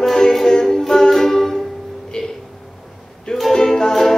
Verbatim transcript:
ไม่เห็นมันด้วยตา